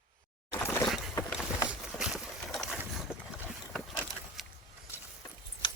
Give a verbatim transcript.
(no speech)